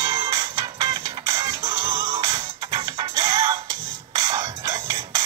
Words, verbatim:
(no speech)